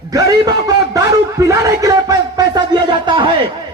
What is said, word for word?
गरीबों को दारू पिलाने के लिए पैसा दिया जाता है।